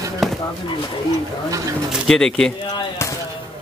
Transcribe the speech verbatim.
ये देखिए